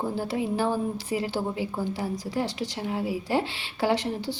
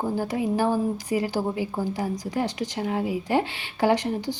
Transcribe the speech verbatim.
ಒಂದತ್ರ ಇನ್ನೂ ಒಂದು ಸೀರೆ ತೊಗೋಬೇಕು ಅಂತ ಅನಿಸುತ್ತೆ, ಅಷ್ಟು ಚೆನ್ನಾಗೈತೆ ಕಲೆಕ್ಷನ್ ಅಂತೂ